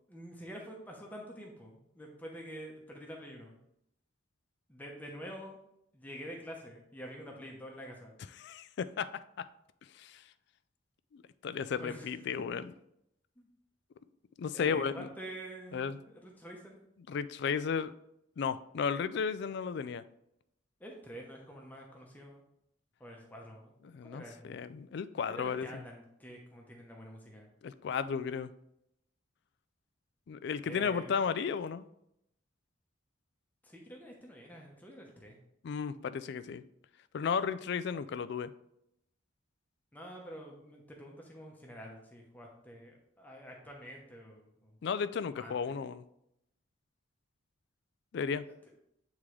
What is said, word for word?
Ni siquiera fue, pasó tanto tiempo después de que perdí la Play uno. De, de nuevo, llegué de clase y había una Play dos en la casa. La historia se repite, weón. No sé, weón. ¿Jugaste Ridge Racer? Ridge Racer, no. No, el Ridge Racer no lo tenía. El tres no es como el más conocido. O el cuatro. No sé. El cuatro parece. Que andan, que como tienen la buena música. El cuatro, creo. El que eh, tiene la portada amarilla, ¿o no? Sí, creo que este no era. Creo que era el tres. Mm, parece que sí. Pero no, Ridge Racer nunca lo tuve. No, pero te pregunto así como en general, si jugaste actualmente o... No, de hecho nunca he jugado uno. Debería.